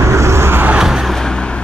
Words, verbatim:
(no speech)